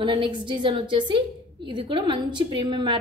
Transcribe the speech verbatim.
మన next design వచ్చేసి ఇది కూడా మంచి ప్రీమియం